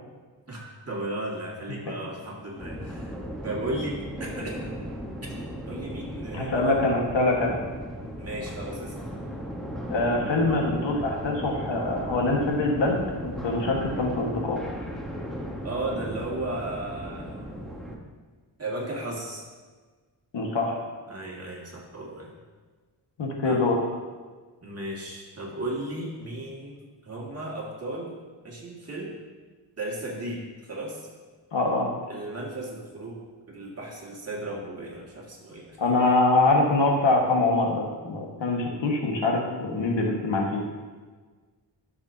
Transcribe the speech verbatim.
طب لا لا خليك بقى الحمد لله. طب قول لي قول لي مين. هسألك أنا هسألك أنا ماشي خلاص اسأل. آه فيلم بطولة أحداثه هو لن سدد بس بمشاركة خمس أصدقاء. اه ده اللي هو بنك الحظ. صح. ايوه ايوه صح والله. انت كده دور. ماشي طب قول لي مين هما ابطال ماشي فيلم ده لسه جديد خلاص اه اه المنفذ للخروج البحث للسيد رامبو باين ولا مش عارف اسمه ايه أنا كده. عارف إن هو بتاع عصام عمر بس أنا مشفتوش ومش عارف مين بيمثل معاه فيه.